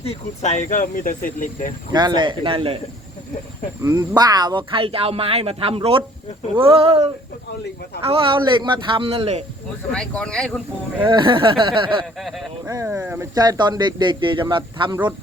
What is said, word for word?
ที่ขุดใส่ก็มีแต่เศษเหล็กเลยนั่นแหละนั่นแหละบ้าว่าใครจะเอาไม้มาทำรถเว้อเอาเหล็กมาทำเอาเอาเหล็กมาทำนั่นแหละสมัยก่อนไงคุณปู่เนี่ยไม่ใช่ตอนเด็กๆจะมาทำรถ